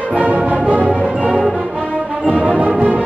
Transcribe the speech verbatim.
(no speech)